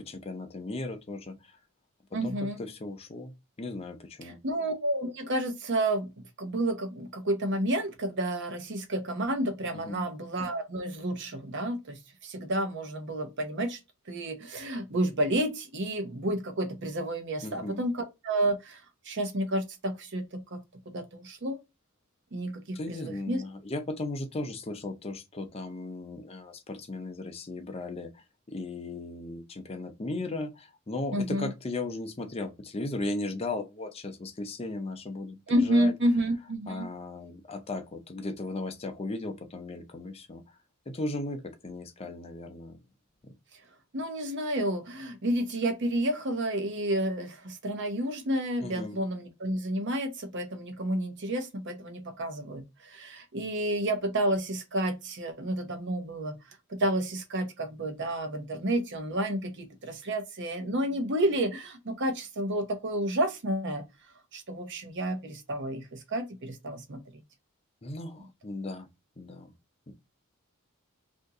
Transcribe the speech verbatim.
чемпионаты мира тоже, а потом Мгм. как-то всё ушло. Не знаю почему. Ну, мне кажется, в к было как какой-то момент, когда российская команда, прям Мгм. она была одной из лучших, да. То есть всегда можно было понимать, что ты будешь болеть и будет какое-то призовое место. А Мгм. потом как-то щас, мне кажется, так всё это как-то куда-то ушло, и никаких Да не призовых мест. знаю. Я потом уже тоже слышал то, что там, а, спортсмены из России брали и чемпионат мира, но это Мгм. как-то я уже не смотрел по телевизору, я не ждал: "Вот щас в воскресенье наши будут Мгм, бежать". мгм, мгм. А, а так вот где-то в новостях увидел, потом мельком и всё. Это уже мы как-то не искали, наверно. М. Ну, не знаю. Видите, я переехала, и, э, страна южная, Мгм. биатлоном никто не занимается, поэтому никому не интересно, поэтому не показывают. И я пыталась искать, э, ну, это давно было, пыталась искать как бы, да, в интернете, онлайн какие-то трансляции, но они были, но качество было такое ужасное, что, в общем, я перестала их искать и перестала смотреть. Ну да, да. М.